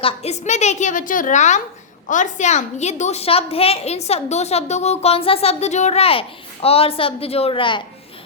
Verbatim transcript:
का। इसमें देखिए बच्चों राम और श्याम ये दो शब्द हैं, इन सब दो शब्दों को कौन सा शब्द जोड़ रहा है? और शब्द जोड़ रहा है।